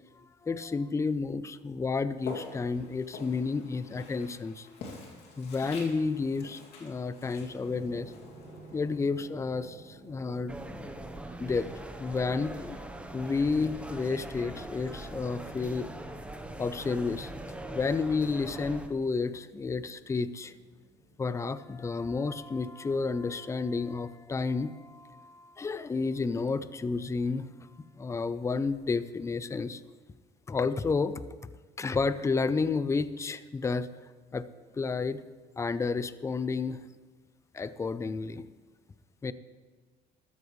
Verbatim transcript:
It simply moves. What gives time its meaning is attention. When we give uh, times awareness, it gives us uh, depth. When we waste it, it uh, feel of service. When we listen to it, it teach. Perhaps the most mature understanding of time is not choosing uh, one definition also, but learning which does applied and responding accordingly.